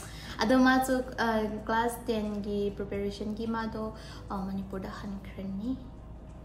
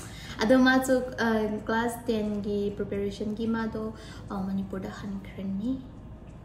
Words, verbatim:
Ado maso class ten gi preparation gi mado Manipur da han khrani